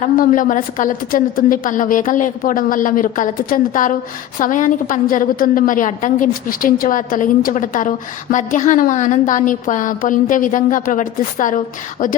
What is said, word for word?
కుటుంబంలో మనసు కలత చెందుతుంది. పనిలో వేగం లేకపోవడం వల్ల మీరు కలత చెందుతారు. సమయానికి పని జరుగుతుంది, మరి అడ్డంకిని సృష్టించే వారు తొలగించబడతారు. మధ్యాహ్నం ఆనందాన్ని పొందే విధంగా ప్రవర్తిస్తారు.